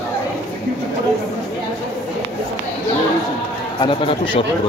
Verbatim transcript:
Ada pakai tusuk.